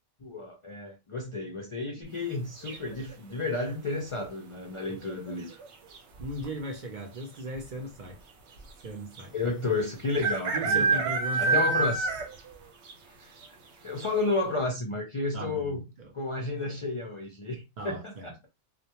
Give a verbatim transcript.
Boa, é, gostei, gostei e fiquei super, de, de verdade, interessado na, na leitura do livro. Um dia ele vai chegar. Se Deus quiser, esse ano sai. Esse ano sai. Eu torço, que legal, E o que seu tem legal. Até uma pergunta? próxima. Eu falo numa próxima, que eu Tá bom, estou então. com a agenda cheia hoje. Tá, certo.